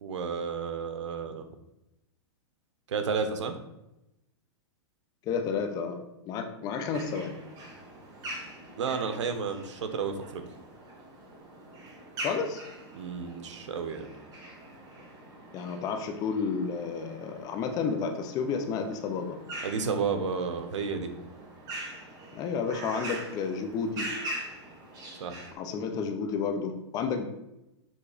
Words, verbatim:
و كده ثلاثة صح؟ كده ثلاثة. اه معاك معاك خمس ثواني لا أنا الحقيقة ما- مش شاطر أوي في أفريقيا. خالص. مم، مش أوي يعني. يعني ما تعرفش تقول آه، عامة بتاعت اثيوبيا اسمها اديس ابابا. أديس أبابا، هي دي. ايوه يا باشا، وعندك جيبوتي صح. عاصمتها جيبوتي برضو، وعندك